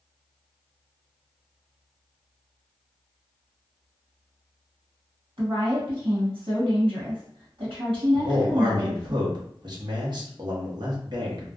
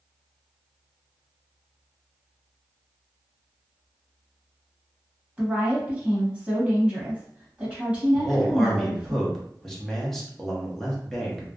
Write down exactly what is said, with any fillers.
The riot became so dangerous that The Trytina and whole her army mother of the Pope fled. was massed along the left bank